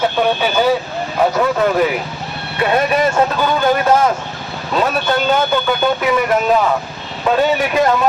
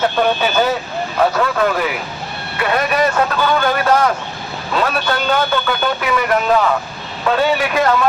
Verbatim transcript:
चक्रवर्ती से अछूत हो गए। कहे गए सतगुरु रविदास, मन चंगा तो कटौती में गंगा। पढ़े लिखे हमारे